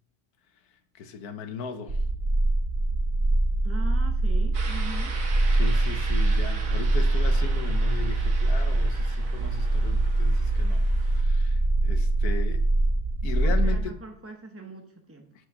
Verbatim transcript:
que se llama El Nodo. Ah, sí. Uh-huh. Sí, sí, sí, ya. Ahorita estuve haciendo memoria y dije, claro, o sea, sí conoces Torreón, porque dices que no. Este, y realmente... A lo mejor fue hace mucho tiempo.